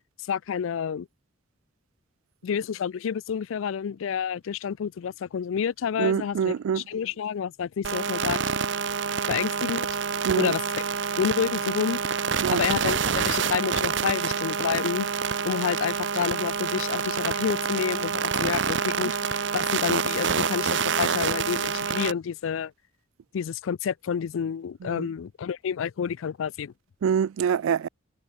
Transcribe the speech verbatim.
es war keine, wir wissen es, warum du hier bist, ungefähr war dann der, der Standpunkt, so, du hast zwar konsumiert teilweise, mm, hast mm, du mm. geschlagen, aber es war jetzt nicht so, dass man sagt, verängstigend mm. oder was beunruhigend so rum, aber er hat dann gesagt, dass die drei Monate freiwillig bleiben, um halt einfach da nochmal für sich auch die Therapie zu nehmen und auch zu merken, okay, was sind dann die, also wie kann ich das noch weiter integrieren, diese, dieses Konzept von diesen ähm, anonymen Alkoholikern quasi. Mm, ja, ja, ja.